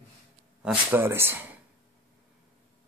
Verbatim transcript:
остались.